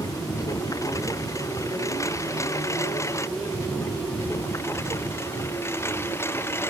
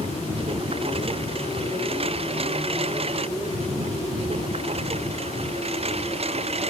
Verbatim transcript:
(no speech)